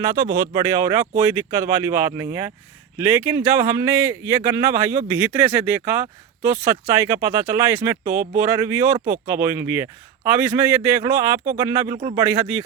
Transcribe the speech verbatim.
गन्ना तो बहुत बढ़िया हो रहा, कोई दिक्कत वाली बात नहीं है। लेकिन जब हमने ये गन्ना भाइयों भीतरे से देखा तो सच्चाई का पता चला, इसमें टॉप बोरर भी है और पोक्का बोइंग भी है। अब इसमें ये देख लो, आपको गन्ना बिल्कुल बढ़िया दिख